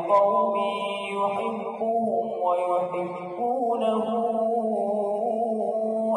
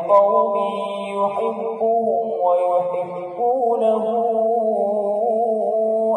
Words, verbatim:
قوم يحبهم ويحبونه